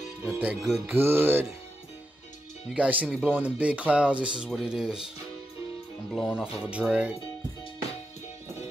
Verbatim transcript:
Got that good, good. You guys see me blowing them big clouds? This is what it is. I'm blowing off of a drag.